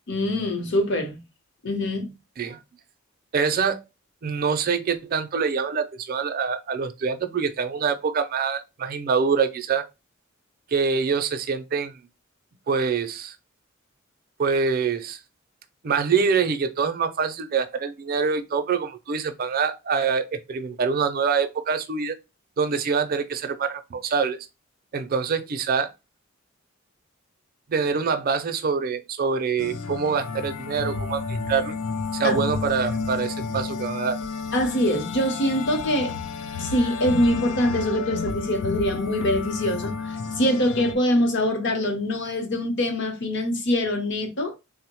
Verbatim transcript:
Mm, súper. Ujú. Sí. Esa no sé qué tanto le llama la atención a, a- a los estudiantes porque están en una época más, más inmadura quizás, que ellos se sienten pues, pues más libres y que todo es más fácil de gastar el dinero y todo, pero como tú dices, van a, a experimentar una nueva época de su vida donde sí van a tener que ser más responsables. Entonces quizás tener unas bases sobre, sobre cómo gastar el dinero, cómo administrarlo, sea Ah, bueno para, para ese paso que van a dar. así es, yo siento que sí, es muy importante eso que tú estás diciendo, sería muy beneficioso. Siento que podemos abordarlo no desde un tema financiero neto,